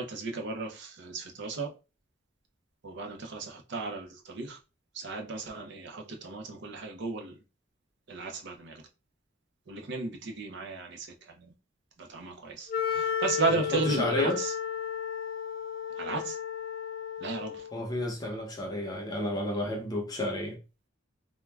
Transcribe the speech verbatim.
التسبيكة بره في في طاسة، وبعد ما تخلص احطها على الطبيخ. ساعات مثلا ايه احط الطماطم وكل حاجة جوه ال- العدس بعد ما يغلي، والاتنين بتيجي معايا يعني سكة، يعني تبقى طعمها كويس. بس بعد ما بتحطش بتغلي عليه؟ العدس على العدس، لا يا رب. هو في ناس تعملها بشعرية عادي، انا انا بحب بشعرية.